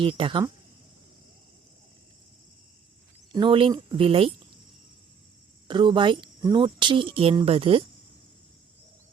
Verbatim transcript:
ஈட்டகம். நூலின் விலை ரூபாய் நூற்றி எண்பது.